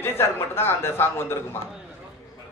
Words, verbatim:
விஜய் சாருக்கு மட்டும் தான் அந்த சாங் வந்திருக்குமா?